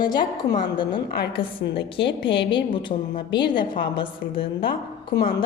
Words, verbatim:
Kullanılacak kumandanın arkasındaki P bir butonuna bir defa basıldığında kumanda